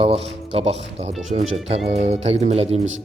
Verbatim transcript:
Qabaq, qabaq daha doğrusu öncə təqdim elədiyimiz